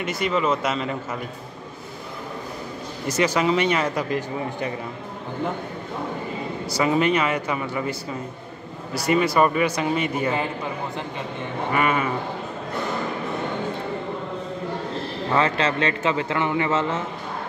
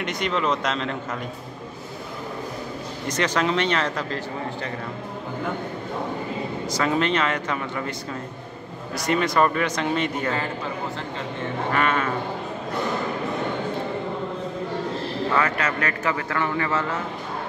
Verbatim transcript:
Disable होता है मेरे में खाली। इसके संग में ही आया था फेसबुक इंस्टाग्राम, मतलब संग में ही आया था, मतलब इसमें इसी में सॉफ्टवेयर संग में ही दिया है। प्रमोशन करते हैं। हाँ हाँ आज टैबलेट का वितरण होने वाला है।